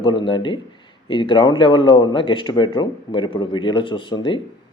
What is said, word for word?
ఉందండి. ఇది గ్రౌండ్ లెవెల్లో ఉన్న గెస్ట్ బెడ్రూమ్. మరి ఇప్పుడు వీడియోలో చూస్తుంది.